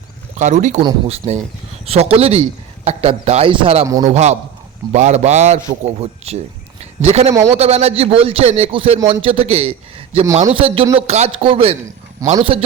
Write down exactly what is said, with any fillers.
কারোরই কোনো হুঁশ নেই। সকলেরই একটা দায় সারা মনোভাব বারবার প্রকোপ হচ্ছে। যেখানে মমতা ব্যানার্জি বলছেন একুশের মঞ্চ থেকে যে মানুষের জন্য কাজ করবেন, মানুষের